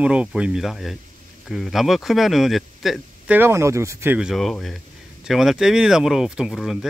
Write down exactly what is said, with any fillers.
으로 보입니다. 예. 그 나무가 크면은 예, 떼, 떼가 막 나와가지고 숲이에요, 그죠? 예. 제가 만날 떼미리 나무로 보통 부르는데